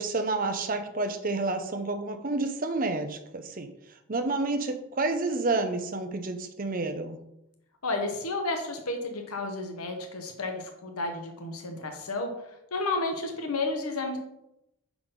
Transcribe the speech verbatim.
profissional achar que pode ter relação com alguma condição médica, assim, normalmente quais exames são pedidos primeiro? Olha, se houver suspeita de causas médicas para dificuldade de concentração, normalmente os primeiros exames